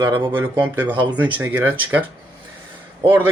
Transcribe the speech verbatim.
Araba böyle komple bir havuzun içine girer çıkar. Orada